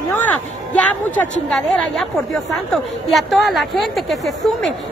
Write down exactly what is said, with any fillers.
Señora, ya mucha chingadera, ya por Dios santo, y a toda la gente que se sume